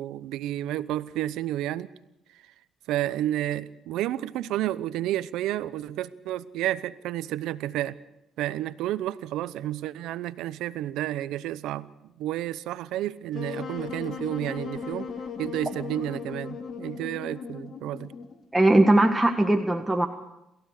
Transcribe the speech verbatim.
بيجي ما يقال فيها سينيور يعني. فإن وهي ممكن تكون شغلانة روتينية شوية، والذكاء الاصطناعي ف- فعلا يستبدلها بكفاءة. فإنك تولد دلوقتي خلاص إحنا مستغنيين عنك، أنا شايف إن ده هيبقى شيء صعب، والصراحة خايف إن أكون مكانه في يوم، يعني إن في يوم يقدر يستبدلني أنا كمان. أنت إيه رأيك في الحوار ده؟ آه، انت معاك حق جدا طبعا.